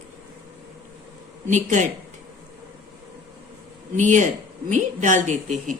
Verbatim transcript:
निकट, नियर में डाल देते हैं।